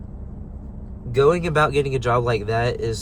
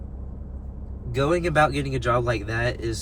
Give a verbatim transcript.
going about getting a job like that is